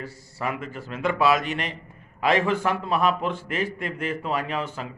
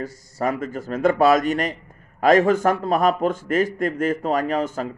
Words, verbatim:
संत जसविंदरपाल जी ने। आए हुए संत महापुरुष देश ते विदेश तो आईयां संगत